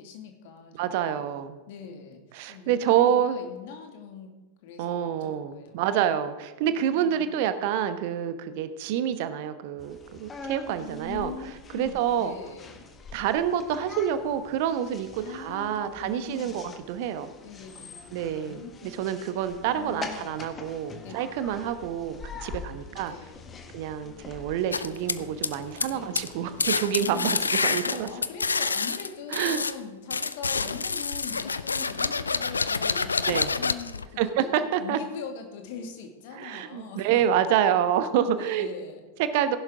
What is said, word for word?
계시니까 좀 맞아요. 네 좀 근데 '이런 이유가 저 있나?' 좀 그래서 어 여쭤본 거예요. 맞아요. 근데 그분들이 또 약간 그 그게 짐이잖아요. 그 그 체육관이잖아요. 음 그래서 네. 다른 것도 하시려고 그런 옷을 입고 다 다니시는 것 같기도 해요. 네. 네. 근데 저는 그건 다른 건 아 잘 안 하고 네. 사이클만 하고 그 집에 가니까 그냥 제 원래 조깅복을 좀 많이 사 놔 가지고 조깅 반바지를 많이 사 어 놨어요. 그래도 아무래도 좀 자기가 원하는 예쁜 조깅복을 더 네. 입는 그런 또 동기부여가 또 될 수 있잖아요. 네 맞아요. 네. 색깔도